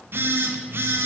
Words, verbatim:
(no speech)